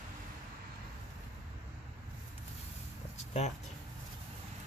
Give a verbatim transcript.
That's that.